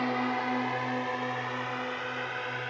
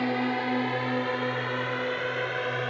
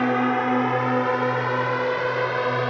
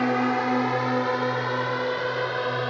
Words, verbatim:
(no speech)